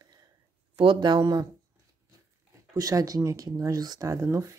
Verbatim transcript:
Vou dar uma puxadinha aqui no ajustado no fio.